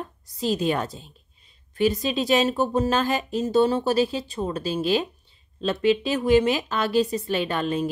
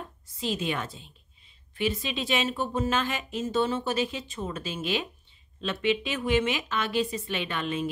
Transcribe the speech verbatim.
सीधे आ जाएंगे। फिर से डिजाइन को बुनना है, इन दोनों को देखिए छोड़ देंगे, लपेटे हुए में आगे से सिलाई डाल लेंगे।